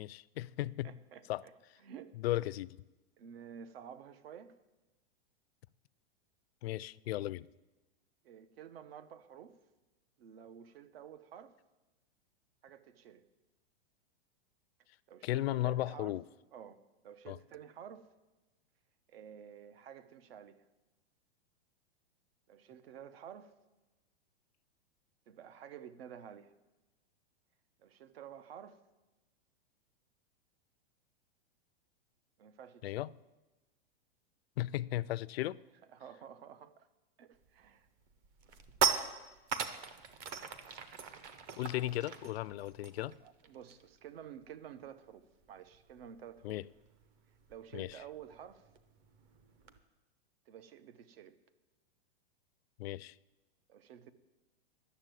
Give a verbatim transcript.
ماشي. صح. دورك يا سيدي. نصعبها شوية. ماشي يلا بينا. إيه، كلمة من أربع حروف، لو شلت أول حرف حاجة بتتشرب. لو شلت كلمة من أربع تاني حرف، حروف. اه لو شلت اه تاني حرف إيه، حاجة بتمشي عليها. لو شلت تالت حرف تبقى حاجة بيتنده عليها. لو شلت رابع حرف ما ينفعش تشيله. ايوه. ما ينفعش تشيله. قول تاني كده، قولها من الأول تاني كده. بص بص كلمة من كلمة من ثلاث حروف، معلش كلمة من ثلاث حروف. ماشي. لو شلت ماشي. أول حرف تبقى شيء بتتشرب. ماشي. لو شلت